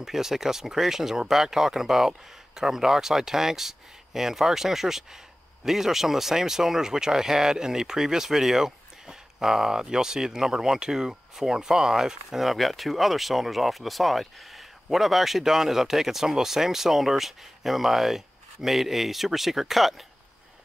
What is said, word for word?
P S A Custom Creations, and we're back talking about carbon dioxide tanks and fire extinguishers. These are some of the same cylinders which I had in the previous video. Uh, you'll see the numbered one, two, four, and five, and then I've got two other cylinders off to the side. What I've actually done is I've taken some of those same cylinders and I made a super secret cut